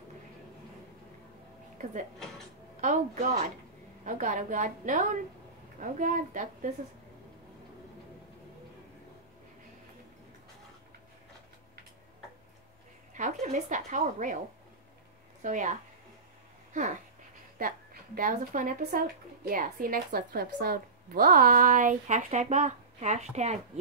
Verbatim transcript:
Because it... Oh, God. Oh, God, oh, God. No! Oh, God. That, this is... How can it miss that powered rail? So, yeah. Huh. That, that was a fun episode? Yeah, see you next Let's Play episode. Bye! Hashtag bye. Hashtag